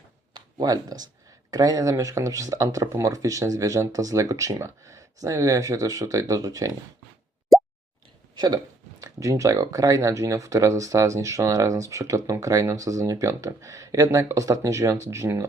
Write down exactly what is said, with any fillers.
Wilderness. Krainy zamieszkane przez antropomorficzne zwierzęta z Legoshima. Znajdują się też tutaj dużo cieni. siedem. Jinjago. Kraina dżinów, która została zniszczona razem z przekletną krainą w sezonie piątym. Jednak ostatni żyjący dżin